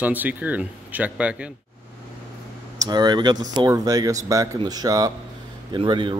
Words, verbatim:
Sunseeker and check back in. All right, we got the Thor Vegas back in the shop, getting ready to